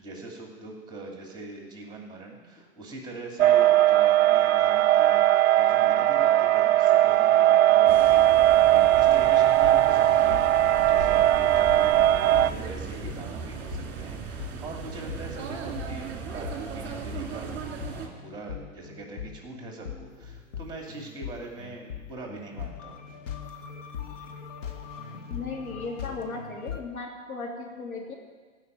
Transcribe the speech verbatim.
जैसे सुख-दुःख, जैसे जीवन-मरण, उसी तरह से जो आपने उदाहरण दिया और जो मैंने भी बातें कही उससे कहीं न कहीं लगता है कि इस तरह की शादी भी हो सकती है, जैसे आप देख रहे हैं, वैसे ही गाना भी हो सकते हैं। और मुझे लगता है सभी को अपनी प्राथमिकता अपनी प्राथमिकता पूरा जैसे कहते हैं कि छूट है सबको, तो मैं इस चीज़ के बारे में बुरा भी नहीं मानता। नहीं, नहीं, ऐसा होना चाहिए। इंसान को हर चीज़ को लेके